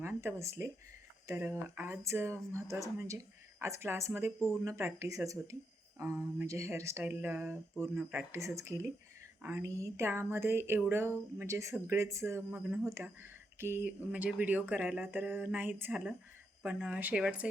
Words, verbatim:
निवांत बसले. तर आज महत्त्वाचं म्हणजे आज क्लासमध्ये पूर्ण प्रॅक्टिसच होती, म्हणजे हेअरस्टाईल पूर्ण प्रॅक्टिसच केली आणि त्यामध्ये एवढं म्हणजे सगळेच मग्न होत्या की म्हणजे व्हिडिओ करायला तर नाहीच झालं. पण शेवटचा